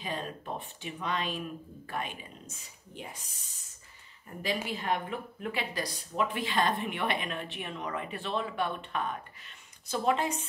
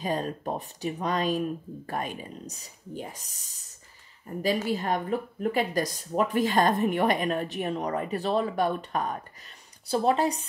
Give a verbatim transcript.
help of divine guidance. Yes. And then we have, look, look at this, what we have in your energy on aura. It is all about heart. So what I